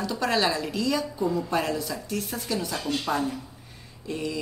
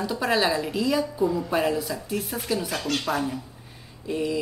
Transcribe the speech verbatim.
tanto para la galería como para los artistas que nos acompañan. Eh,